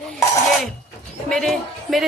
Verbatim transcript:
ये मेरे मेरे